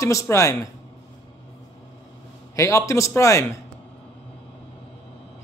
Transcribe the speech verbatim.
Optimus Prime. Hey Optimus Prime.